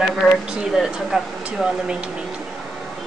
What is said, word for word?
whatever key that it took up to on the Makey Makey.